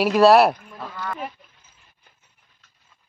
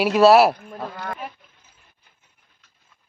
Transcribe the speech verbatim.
இனிக்குதா?